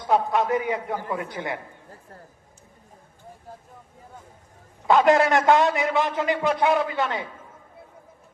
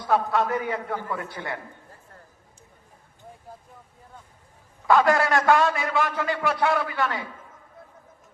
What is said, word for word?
তাদেরই একজন করেছিলেন। তাদের নেতা নির্বাচনী প্রচার অভিযানে